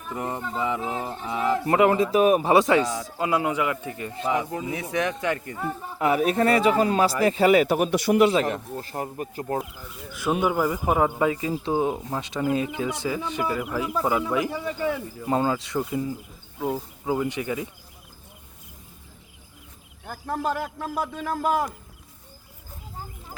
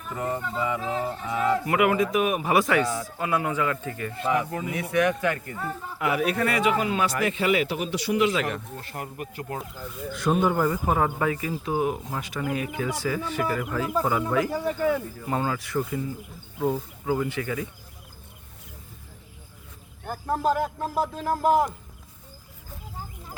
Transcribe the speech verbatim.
বারো আট মোটামুটি তো ভালো সাইজ অন্যান্য জায়গার থেকে। নিচে চার কেজি। আর এখানে যখন মাছ নিয়ে খেলে তখন তো সুন্দর জায়গা, সর্বোচ্চ বড় সুন্দরভাবে ফরহাদ ভাই কিন্তু মাছটা নিয়ে খেলছে। শিকারি ভাই ফরহাদ ভাই মামলার শৌখিন প্রবীণ শিকারি। এক নাম্বার এক নাম্বার দুই নাম্বার